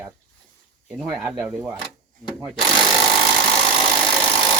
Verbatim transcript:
เห็นห้อยอัดแล้วเลยว่าห้อยจะ